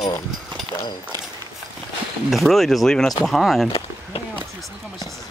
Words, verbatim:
Oh, I'm dying. They're really just leaving us behind. Yeah, just look how much this is